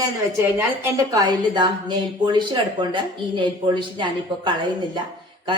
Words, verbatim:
എന്ന് വെച്ച് കഴിഞ്ഞാൽ എന്റെ കയ്യിൽ ഇതാ നെയിൽ പോളിഷ് കിടപ്പുണ്ട്. ഈ നെയിൽ പോളിഷ് ഞാനിപ്പോ കളയുന്നില്ല.